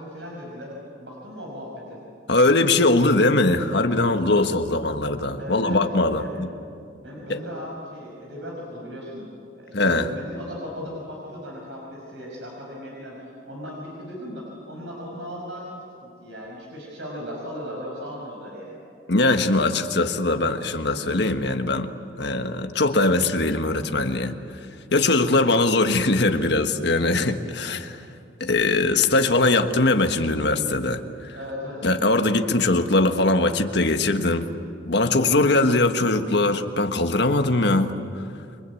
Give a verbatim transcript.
filan dediler. Baktın mı o muhabbete? Ha, öyle bir şey oldu değil mi? Harbiden oldu o son zamanlarda. Evet, Valla bakma evet. adam. Benim Ya- bizim de abi şey edebiyat okulu biliyorsun. E, He. işte beni o zaman o da ufak hani K P S S işte akademiye falan ondan getiriyordum da ondan onun alan daha çok sıkıntı yani. üç beş kişi alıyorlarsa alıyorlar yoksa almıyorlar yani. Yani şimdi açıkçası da ben şunu da söyleyeyim yani ben e, çok da hevesli değilim öğretmenliğe. Ya çocuklar bana zor geliyor biraz yani. E, staj falan yaptım ya ben şimdi üniversitede. Evet, evet. Ya orada gittim çocuklarla falan vakit de geçirdim. Bana çok zor geldi ya çocuklar. Ben kaldıramadım ya.